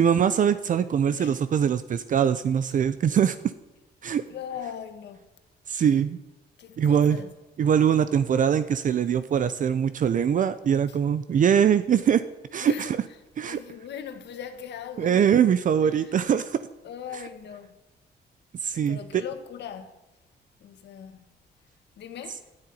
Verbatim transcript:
Mi mamá sabe, sabe comerse los ojos de los pescados y no sé. Es que Ay, no. Sí, Qué igual, cosas. igual hubo una temporada en que se le dio por hacer mucho lengua y era como, ¡yay! Bueno, pues ya qué hago. Eh, mi favorita. Ay, no. Sí, Pero qué te- locura. O sea, dime.